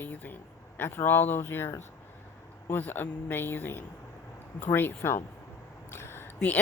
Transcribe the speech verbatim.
amazing. After all those years, was amazing. Great film. The